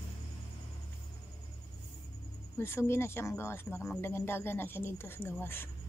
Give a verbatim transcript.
Gusto gina siya magawas, baka magdagandagan na siya dito sa gawas.